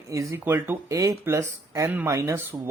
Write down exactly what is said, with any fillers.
is equal to a plus n minus one.